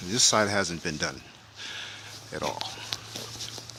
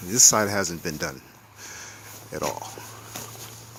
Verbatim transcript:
This side hasn't been done at all.